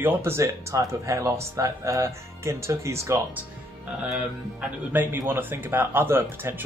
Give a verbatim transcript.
the opposite type of hair loss that uh, Gintoki's got. Um, and it would make me want to think about other potential